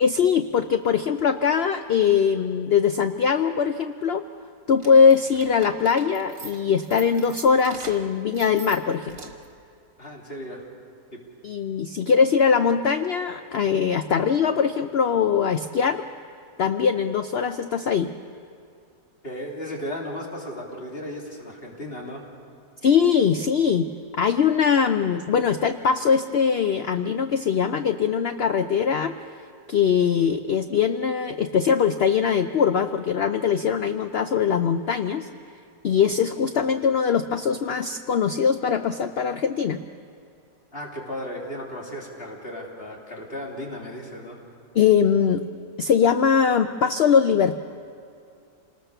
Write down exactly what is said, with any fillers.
Eh, sí, porque por ejemplo acá, eh, desde Santiago, por ejemplo, tú puedes ir a la playa y estar en dos horas en Viña del Mar, por ejemplo. Ah, en serio. Y- Y si quieres ir a la montaña, eh, hasta arriba, por ejemplo, a esquiar, también en dos horas estás ahí. que es literal, nomás pasas la cordillera y estás en Argentina, ¿no? Sí, sí, hay una, mm, bueno, está el paso este andino que se llama, que tiene una carretera que es bien eh, especial porque está llena de curvas, porque realmente la hicieron ahí montada sobre las montañas, y ese es justamente uno de los pasos más conocidos para pasar para Argentina. Ah, qué padre, ya no conocía esa carretera, la carretera andina me dices, ¿no? Em, Se llama Paso Los Libertadores.